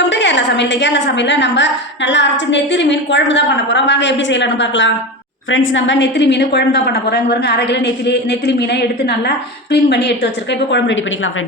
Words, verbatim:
கேரளா சமையல் கேரளா சமையலில் நம்ம நல்லா அரைச்சி நெத்திலி மீன் குழம்பு தான் பண்ண போகிறோம். வாங்க எப்படி செய்யலாம்னு பார்க்கலாம். ஃப்ரெண்ட்ஸ், நம்ம நெத்திலி மீன் குழம்பு தான் பண்ண போகிறோம். இங்கே பாருங்க, அரை கிலோ நெத்திலி நெத்திலி மீனை எடுத்து நல்லா க்ளீன் பண்ணி எடுத்து வச்சிருக்கேன். இப்போ குழம்பு ரெடி பண்ணிக்கலாம் ஃப்ரெண்ட்ஸ்.